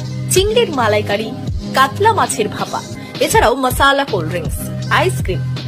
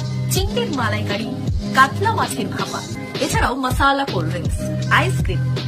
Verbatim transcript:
চিংড়ির মালাইকারি, কাতলা মাছের ভাপা, এছাড়াও মশালা কোল্ড ড্রিঙ্কস, আইসক্রিম,